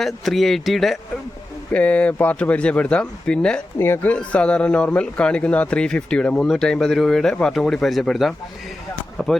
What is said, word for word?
Three എയ്റ്റിയുടെ part പരിചയപ്പെടുത്താം. പിന്നെ നിങ്ങൾക്ക് സാധാരണ നോർമൽ കാണിക്കുന്ന ആ ത്രീ ഫിഫ്റ്റിയുടെ മുന്നൂറ്റി അമ്പത് രൂപയുടെ പാർട്ടും കൂടി പരിചയപ്പെടുത്താം. അപ്പോൾ